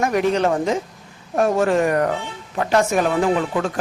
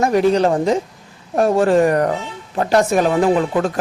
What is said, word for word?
வெடிகளை வந்து ஒரு பட்டாசுகளை வந்து உங்களுக்கு கொடுக்க